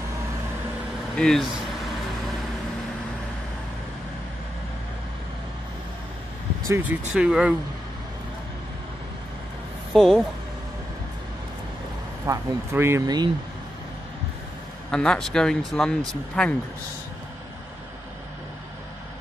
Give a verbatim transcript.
is two two two oh four, platform three I mean, and that's going to London Saint Pancras.